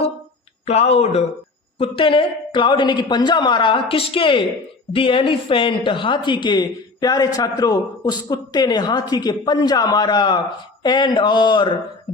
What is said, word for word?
Cloud, कुत्ते ने cloud यानी कि पंजा मारा, किसके? दी एलिफेंट, हाथी के। प्यारे छात्रों, उस कुत्ते ने हाथी के पंजा मारा। एंड और